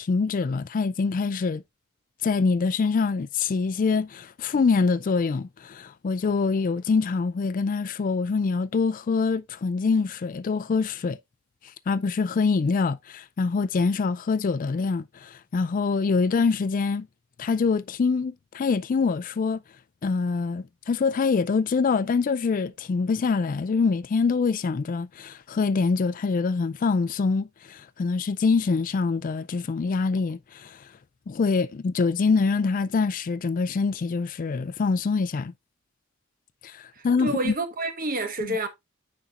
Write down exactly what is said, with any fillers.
停止了，它已经开始在你的身上起一些负面的作用。我就有经常会跟他说，我说你要多喝纯净水，多喝水，而不是喝饮料，然后减少喝酒的量。然后有一段时间他就听他也听我说，呃他说他也都知道，但就是停不下来，就是每天都会想着喝一点酒，他觉得很放松，可能是精神上的这种压力，会酒精能让他暂时整个身体就是放松一下。对，我一个闺蜜也是这样，